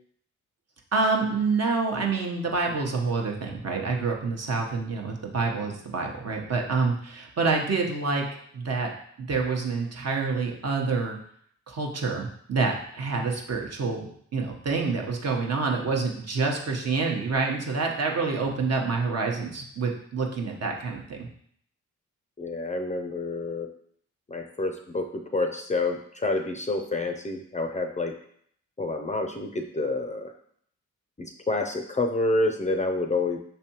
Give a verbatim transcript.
Um, no, I mean, the Bible is a whole other thing, right? I grew up in the South and, you know, the Bible is the Bible, right? But, um, but I did like that there was an entirely other culture that had a spiritual, you know, thing that was going on. It wasn't just Christianity, right? And so that that really opened up my horizons with looking at that kind of thing. Yeah, I remember my first book report so try to be so fancy. I would have like, well, my mom, she would get the these plastic covers, and then I would always